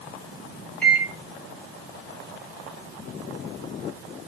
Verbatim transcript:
(no speech)